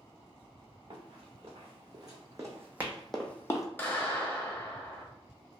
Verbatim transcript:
(no speech)